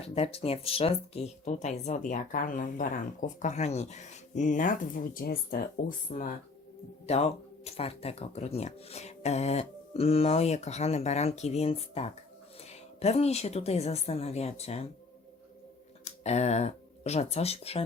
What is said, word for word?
serdecznie wszystkich tutaj zodiakalnych baranków, kochani, na dwudziesty ósmy do czwartego grudnia. E, moje kochane baranki, więc tak, pewnie się tutaj zastanawiacie, e, że coś przed